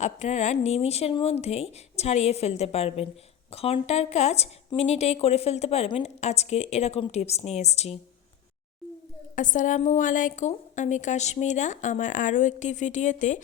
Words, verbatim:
আপনারা নিমিষের মধ্যেই ছাড়িয়ে ফেলতে পারবেন। ঘন্টার কাজ মিনিটেই করে ফেলতে পারবেন। আজকে এরকম টিপস নিয়ে এসেছি। আসসালামু আলাইকুম, আমি কাশ্মীরা। আমার আরও একটি ভিডিওতে